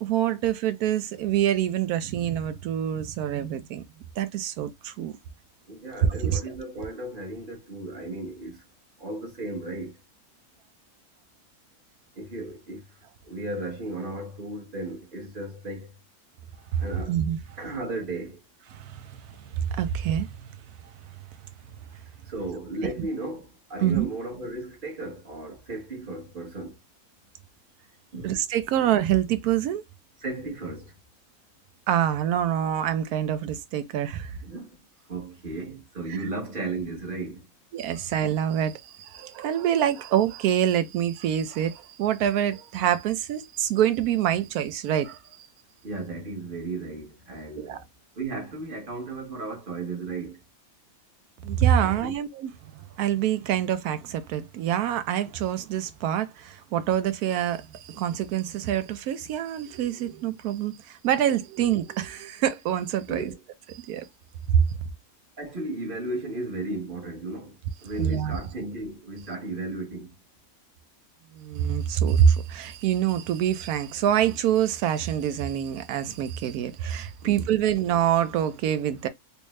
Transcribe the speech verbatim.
What if it is we are even rushing in our tours or everything? That is so true. Yeah, What then you what is said. the point of having the tour? I mean, it's all the same, right? If you if we are rushing on our tours, then it's just like uh, another day. Okay. So let me know, are you a Mm-hmm. more of a risk taker or safety first person? Risk taker or healthy person? Safety first. Ah, no, no, I'm kind of risk taker. Okay, so you love challenges, right? Yes, I love it. I'll be like, okay, let me face it. Whatever it happens, it's going to be my choice, right? Yeah, that is very right. And we have to be accountable for our choices, right? I Yeah, I think, am. I'll be kind of accepted. Yeah, I've chose this path. Whatever the fa- consequences I have to face, yeah, I'll face it, no problem. But I'll think once or twice. That's it. Yeah. actually, evaluation is very important, you know. When we Yeah. start thinking, we start evaluating. Mm, so true. You know, to be frank, so I chose fashion designing as my career. People were not okay with that.